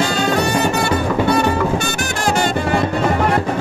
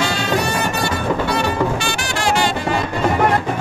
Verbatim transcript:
(no speech)